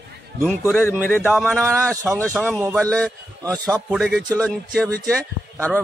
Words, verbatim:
দুম করে মেরে দেওয়া মানে সঙ্গে সঙ্গে মোবাইলে সব পড়ে গেছিলো নিচে ভিচে। তারপর